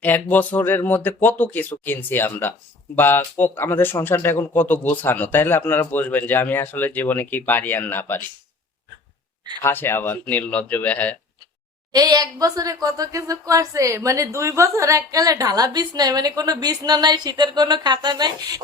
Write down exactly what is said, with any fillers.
এক বছরের মধ্যে কত কিছু কিনছি আমরা, বা আমাদের সংসারটা এখন কত গোছানো, তাইলে আপনারা বুঝবেন যে আমি আসলে জীবনে কি পারি আর না পারি। হাসে আবার নির্লজ্জ বেহায়া। এই এক বছরে কত কিছু করছে, মানে দুই বছর এককালে ঢালা বিছনায়, মানে কোনো বিছনা নাই, শীতের কোনো খাতা নাই।